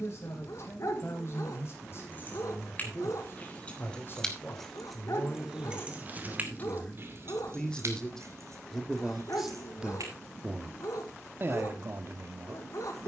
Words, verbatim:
This out of ten thousand instances of the American Heart. I hope so. For more information about the card, please visit LibriVox dot org. May I have gone to the